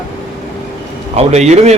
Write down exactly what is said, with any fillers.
அவருடைய இருதய